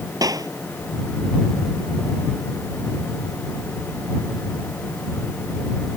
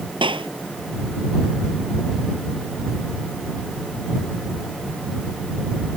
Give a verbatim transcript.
(no speech)